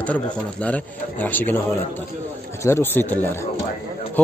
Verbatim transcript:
Bu holatlari yaxshigina holatda. Itlar o'siytirlari.